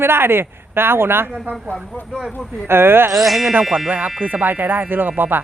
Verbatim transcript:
ไม่ได้ดินะครับผมนะให้เงินทำขวัญด้วยพูดผิดเออเออให้เงินทำขวัญด้วยครับคือสบายใจได้ซื้อรถกับป๊อปอะ